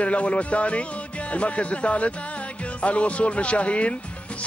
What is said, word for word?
الأول والثاني. المركز الثالث الوصول من شاهين.